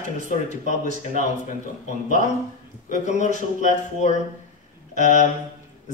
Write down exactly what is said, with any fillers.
authority published announcement on, on one uh, commercial platform. Um,